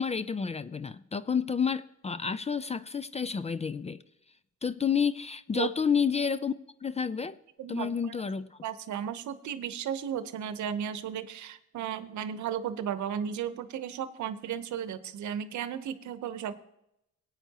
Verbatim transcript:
তোমার এইটা মনে রাখবে না, তখন তোমার আ- আসল সাকসেসটাই সবাই দেখবে। তো তুমি যত নিজে এরকম করে থাকবে, তোমার ভালো কিন্তু করে আরো ঠিক আছে, আমার সত্যি বিশ্বাসই হচ্ছে না যে আমি আসলে আহ, মানে ভালো করতে পারবো। আমার নিজের উপর থেকে সব কনফিডেন্স চলে যাচ্ছে যে আমি কেন ঠিকঠাক ভাবে সব